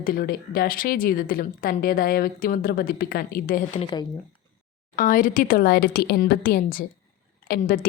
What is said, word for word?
ത്തിലൂടെ രാഷ്ട്രീയ ജീവിതത്തിലും തൻ്റേതായ വ്യക്തിമുദ്ര പതിപ്പിക്കാൻ ഇദ്ദേഹത്തിന് കഴിഞ്ഞു. ആയിരത്തി തൊള്ളായിരത്തി എൺപത്തി അഞ്ച് എൺപത്തി